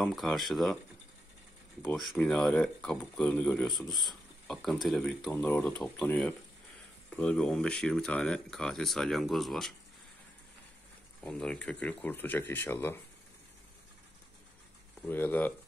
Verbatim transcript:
Tam karşıda boş minare kabuklarını görüyorsunuz. Akıntıyla birlikte onlar orada toplanıyor hep. Burada bir on beş yirmi tane katil salyangoz var. Onların kökünü kurutacak inşallah. Buraya da